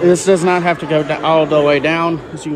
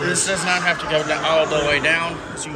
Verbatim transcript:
This does not have to go all the way down.